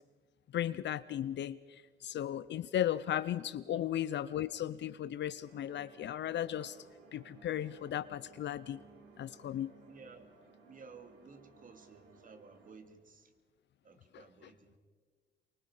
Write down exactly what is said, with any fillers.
bring that thing there. So instead of having to always avoid something for the rest of my life, yeah, I'd rather just be preparing for that particular day that's coming. Me, I'll know the cause, so, so I will avoid it. I'll keep avoiding.